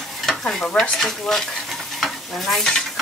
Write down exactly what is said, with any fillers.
kind of a rustic look, and a nice